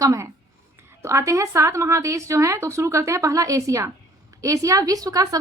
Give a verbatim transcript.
कम है। तो आते हैं सात महादेश जो हैं, तो शुरू करते हैं। पहला एशिया। एशिया विश्व का सब